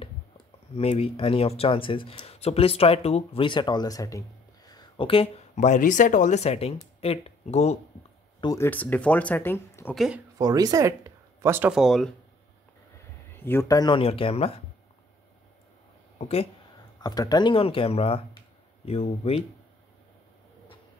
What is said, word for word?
maybe any of chances. So please try to reset all the setting. Okay, by reset all the setting, it go to its default setting. Okay, for reset, first of all you turn on your camera. Okay, after turning on camera, you wait